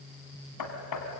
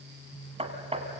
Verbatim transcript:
(no speech)